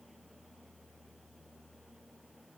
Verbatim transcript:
(no speech)